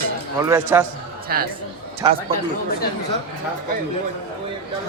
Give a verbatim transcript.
always છાસ છાસ છાસ પગલું છાસ પગલું